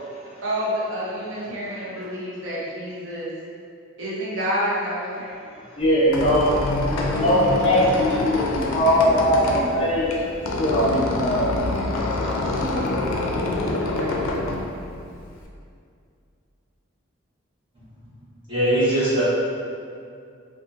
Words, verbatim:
Um, a Unitarian believes that Jesus isn't God. Is that what you're saying? Yeah, they also, they also ask you to call God and say, you know, uh, Yeah, he's just a